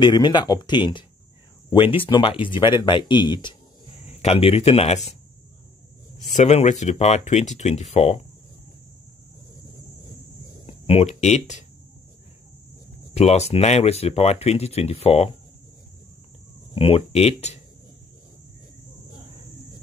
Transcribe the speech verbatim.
The remainder obtained when this number is divided by eight can be written as seven raised to the power twenty twenty-four mod eight plus nine raised to the power twenty twenty-four mod eight